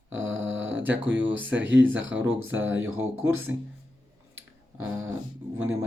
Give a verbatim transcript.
Дякую Сергій Захарук за його курси. Вони